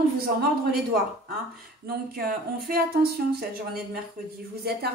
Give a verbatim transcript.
vous en mordre les doigts, hein. Donc, euh, on fait attention cette journée de mercredi. Vous êtes à